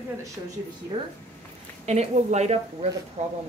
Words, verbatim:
here that shows you the heater, and it will light up where the problem